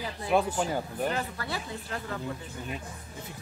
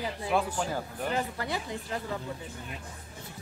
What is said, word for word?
Сразу понятно, да? Сразу понятно и сразу работает.